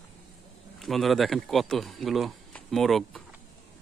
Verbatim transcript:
বন্ধুরা দেখেন কতগুলো মোরগ